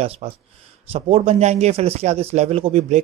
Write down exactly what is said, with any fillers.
आसपास सपोर्ट बन जाएंगे। फिर इसके बाद इस लेवल को भी ब्रेक